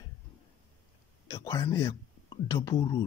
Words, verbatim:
Ekwan no yɛ double road.